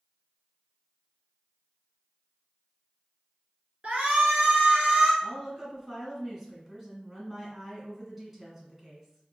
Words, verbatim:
I'll look up a file of newspapers and run my eye over the details of the case.